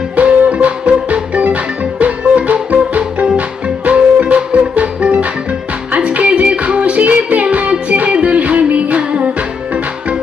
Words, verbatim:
আজকে যে খুশিতে নাচে দুলহানিয়া